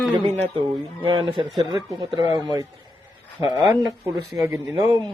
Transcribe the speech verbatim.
Gabi na to, nga nasarsarat ko ko trabaho mo. Haan, nakpulos nga gininom.